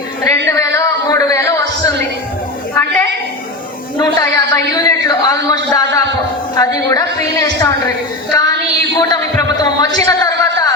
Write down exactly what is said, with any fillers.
రెండు వేలు మూడు వేలు వస్తుంది, అంటే నూట యాభై యూనిట్లు ఆల్మోస్ట్ దాదాపు, అది కూడా ఫ్రీనే ఇస్తా ఉంటారు. కానీ ఈ కూటమి ప్రభుత్వం వచ్చిన తర్వాత